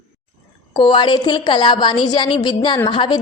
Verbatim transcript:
कोवाड येथील कला, वाणिज्य आणि विज्ञान महाविद्यालय